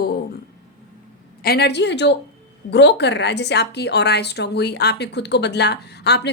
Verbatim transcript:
energy है जो grow कर रहा है, जैसे आपकी ऑरा स्ट्रांग हुई, आपने खुद को बदला, आपने